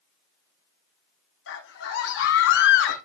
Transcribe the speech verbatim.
(no speech)